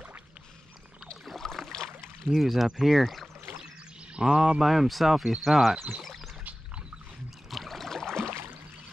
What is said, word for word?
He was up here all by himself, he thought.